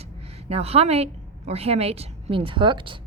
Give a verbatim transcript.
Now hamate or hamate means hooked,